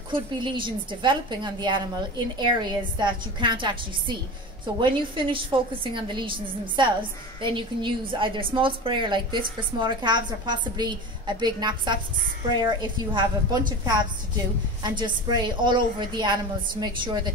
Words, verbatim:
could be lesions developing on the animal in areas that you can't actually see. So when you finish focusing on the lesions themselves, then you can use either a small sprayer like this for smaller calves, or possibly a big knapsack sprayer if you have a bunch of calves to do, and just spray all over the animals to make sure that